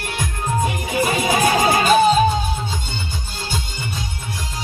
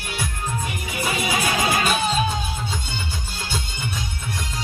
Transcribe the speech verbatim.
(no speech)